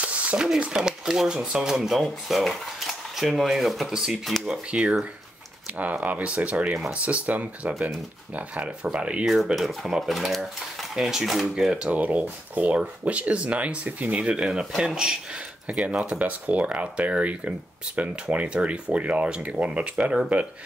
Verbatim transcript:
some of these come with coolers and some of them don't, so generally they'll put the C P U up here. Uh, obviously it's already in my system because I've been I've had it for about a year, but it'll come up in there. And you do get a little cooler, which is nice if you need it in a pinch. Again, not the best cooler out there. You can spend twenty, thirty, forty dollars and get one much better, but